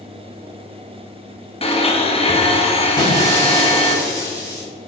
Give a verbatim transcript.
(no speech)